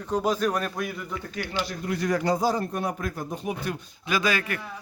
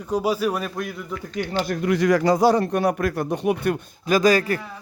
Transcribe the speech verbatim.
Ковбаси, вони поїдуть до таких наших друзів, як Назаренко, наприклад, до хлопців, для деяких